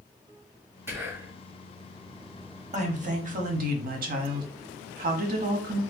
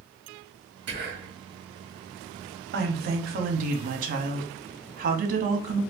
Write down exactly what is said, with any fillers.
I am thankful indeed, my child. How did it all come